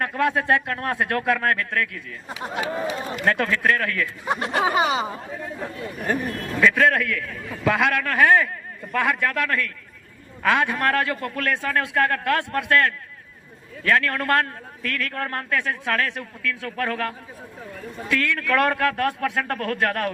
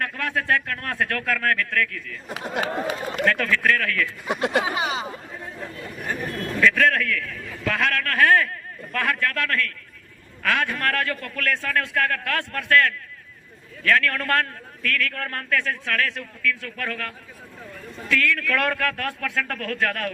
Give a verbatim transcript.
नकवा से चाहे कनवा से, जो करना है भितरे कीजिए, नहीं तो भितरे रहिए, भितरे रहिए। बाहर आना है तो बाहर ज्यादा नहीं। आज हमारा जो पॉपुलेशन है उसका अगर दस परसेंट यानी अनुमान तीन ही करोड़ मानते हैं, साढ़े से तीन से ऊपर होगा। तीन करोड़ का दस परसेंट तो बहुत ज्यादा होगा।